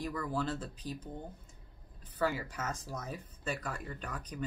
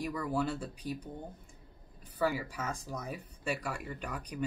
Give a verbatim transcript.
you were one of the people from your past life that got your document